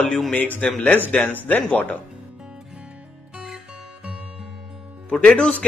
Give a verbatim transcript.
volume makes them less dense than water. Potatoes